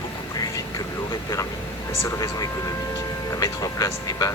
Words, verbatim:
beaucoup plus vite que ne l'aurait permis la seule raison économique, à mettre en place des bases